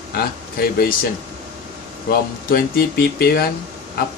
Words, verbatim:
uh, calibration from twenty P P M up